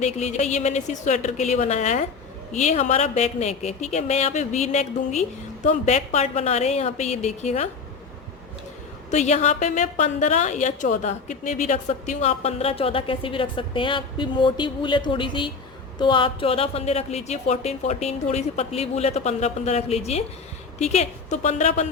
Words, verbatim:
देख लीजिएगा, ये मैंने इसी स्वेटर के लिए बनाया है। ये हमारा बैक नेक है, ठीक है। मैं यहाँ पे वी नेक दूंगी, तो हम बैक पार्ट बना रहे हैं यहाँ पे, ये देखिएगा। तो यहाँ पे मैं पंद्रह या चौदह कितने भी रख सकती हूँ, आप पंद्रह चौदह कैसे भी रख सकते हैं। आपकी मोटी वूल है थोड़ी सी तो आप चौदह फंदे रख लीजिए, फोर्टीन फोर्टीन थोड़ी सी पतली वूल है तो पंद्रह पंद्रह रख लीजिए, ठीक है। तो पंद्रह पंद्रह